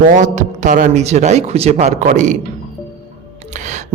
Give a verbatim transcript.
পথ তারা নিজেরাই খুঁজে বার করে।